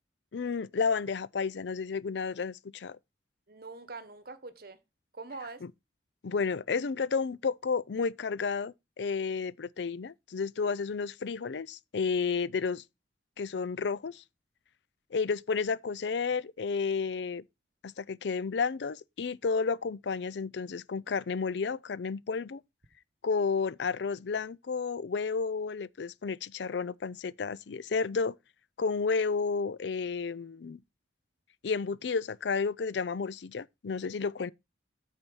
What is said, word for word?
Mm, la bandeja paisa, no sé si alguna vez la has escuchado. Nunca, nunca escuché. ¿Cómo es? Mm, Bueno, es un plato un poco muy cargado eh, de proteína. Entonces tú haces unos frijoles eh, de los que son rojos eh, y los pones a cocer eh, hasta que queden blandos y todo lo acompañas entonces con carne molida o carne en polvo, con arroz blanco, huevo, le puedes poner chicharrón o panceta así de cerdo, con huevo em, y embutidos. Acá algo que se llama morcilla, no sé si lo Sí. cuentan.